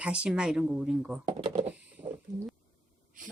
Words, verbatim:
다시마 이런 거 우린 거.